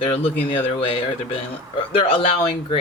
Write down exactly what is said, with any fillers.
they're looking the other way, or they're being, or they're allowing grace.